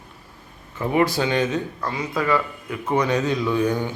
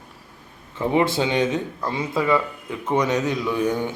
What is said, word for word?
cupboards అనేది అంతగా ఎక్కువ అనేది ఇల్లు ఏమి